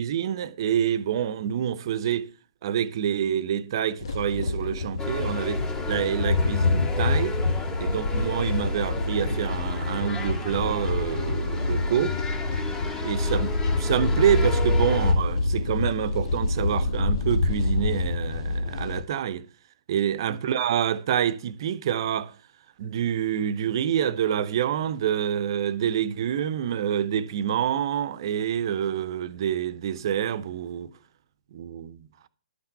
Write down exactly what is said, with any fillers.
cuisine. Et bon, nous, on faisait avec les, les Thaïs qui travaillaient sur le chantier, on avait la, la cuisine thaï. Et donc, moi, il m'avait appris à faire un, un ou deux plats euh, locaux. Et ça, ça me plaît parce que bon, euh, c'est quand même important de savoir un peu cuisiner euh, à la thaï. Et un plat thaï typique a du, du riz, a de la viande, euh, des légumes, euh, des piments et euh, des, des herbes ou, ou